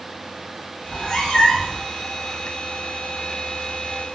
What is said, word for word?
(no speech)